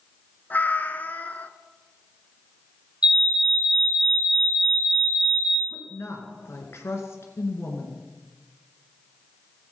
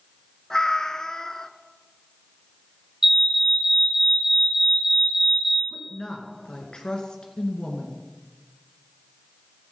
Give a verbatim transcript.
Put not thy trust in woman.